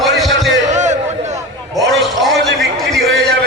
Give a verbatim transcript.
পরিষদে বড় সহজে বিক্রি হয়ে যাবে।